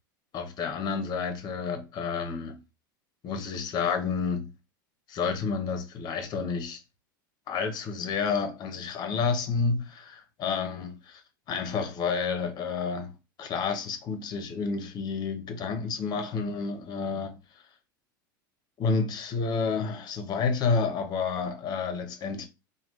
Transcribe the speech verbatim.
Auf der anderen Seite ähm, muss ich sagen, sollte man das vielleicht auch nicht allzu sehr an sich ranlassen. Ähm, einfach weil äh, klar, es ist gut, sich irgendwie Gedanken zu machen äh, und äh, so weiter, aber äh, letztendlich